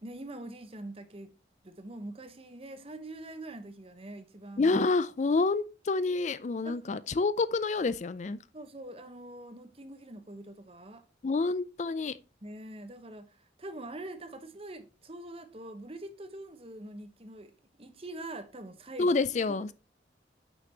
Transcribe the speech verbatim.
ね、今おじいちゃんだけだともう昔ね、さんじゅう代ぐらいの時がね、一いや番。ー、本当に、もうなんか彫刻のようですよね。そうそう、あの、ノッティングヒルの恋人とか、本当に。ねえ、だから多分あれ、なんか私の想像だと、ブリジット・ジョーンズの日記のいちが多分最後そうなんですよ。ですよ。